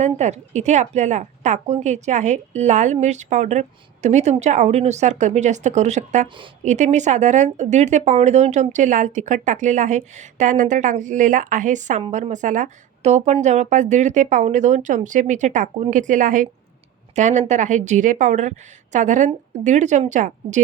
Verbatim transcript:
नंतर इथे आपल्याला टाकून घ्यायचे आहे लाल मिर्च पावडर. तुम्ही तुमच्या आवडीनुसार कमी जास्त करू शकता. इथे मी साधारण दीड ते पावणे दोन चमचे लाल तिखट टाकलेला आहे. त्यानंतर टाकलेला आहे सांबार मसाला, तो पण जवळपास दीड ते पावणे दोन चमचे मी इथे टाकून घेतलेला आहे. त्यानंतर आहे जिरे पावडर, साधारण दीड चमचा जिरे